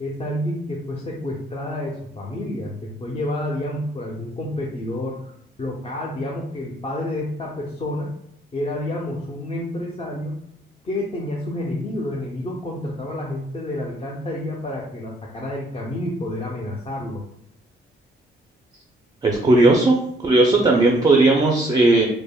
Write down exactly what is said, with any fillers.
es alguien que fue secuestrada de su familia, que fue llevada, digamos, por algún competidor local, digamos que el padre de esta persona era, digamos, un empresario que tenía sus enemigos. Los enemigos contrataban a la gente de la alcantarilla para que la sacara del camino y poder amenazarlo. Es curioso, curioso, también podríamos... Eh...